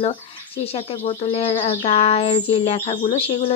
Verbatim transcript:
সেই সাথে বোতলের গায়ের যে লেখাগুলো সেগুলো